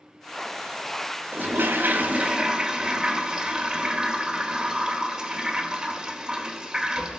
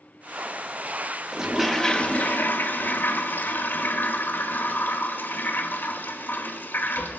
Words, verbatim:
(no speech)